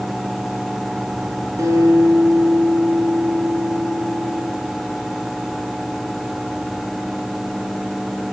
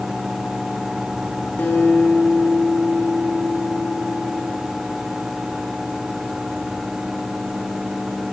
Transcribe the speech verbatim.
(no speech)